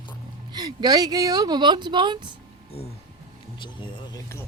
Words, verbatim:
Gawin kayo, mabounce-bounce. Oh, unsa kaya ka?